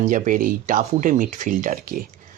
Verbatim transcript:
পাঞ্জাবের এই টাফুটে মিডফিল্ডারকে।